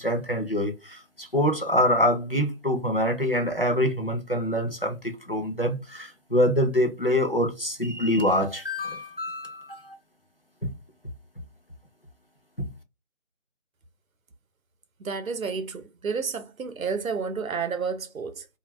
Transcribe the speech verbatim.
strength and joy. Sports are a gift to humanity, and every human can learn something from them, whether they play or simply watch. That is very true. There is something else I want to add about sports.